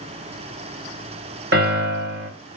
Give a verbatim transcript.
(no speech)